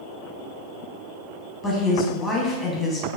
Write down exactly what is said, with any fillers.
But his wife and his